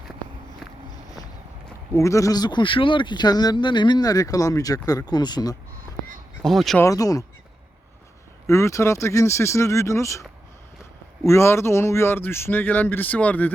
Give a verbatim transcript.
O kadar hızlı koşuyorlar ki kendilerinden eminler yakalanmayacakları konusunda. Aha, çağırdı onu. Öbür taraftakinin sesini duydunuz. Uyardı, onu uyardı. Üstüne gelen birisi var dedi.